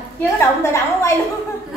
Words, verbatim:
Chưa có đụng tự động nó quay luôn.